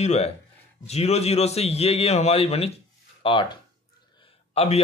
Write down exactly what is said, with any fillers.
Zero है, zero zero से ये गेम हमारी बनी आठ। अब